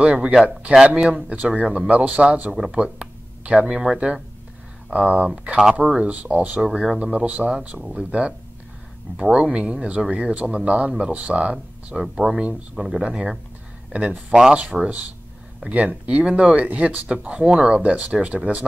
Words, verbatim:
We got cadmium. It's over here on the metal side, so we're going to put cadmium right there. Um, copper is also over here on the metal side, so we'll leave that. Bromine is over here. It's on the non-metal side, so bromine is going to go down here. And then phosphorus, again, even though it hits the corner of that stair step, that's not